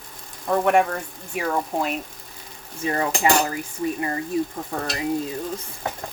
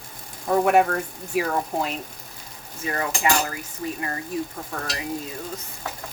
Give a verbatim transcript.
or whatever zero point zero calorie sweetener you prefer and use.